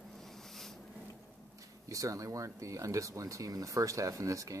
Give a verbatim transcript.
You certainly weren't the undisciplined team in the first half in this game.